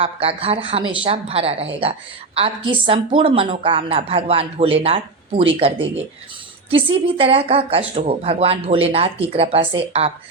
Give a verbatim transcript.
आपका घर हमेशा भरा रहेगा। आपकी संपूर्ण मनोकामना भगवान भोलेनाथ पूरी कर देंगे। किसी भी तरह का कष्ट हो, भगवान भोलेनाथ की कृपा से आप